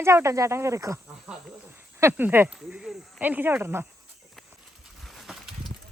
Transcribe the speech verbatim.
ചവിട്ടാൻ ചേട്ടൻ കയറിക്കോ. എനിക്ക് ചവിട്ടണം.